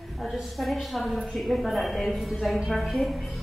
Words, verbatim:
I just finished having a treatment done at Dental Design Turkey.